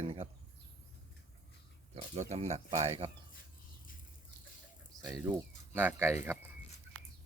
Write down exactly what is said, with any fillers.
ครับจอดลดน้ำหนักปลายครับใส่ลูกหน้าไก่ครับ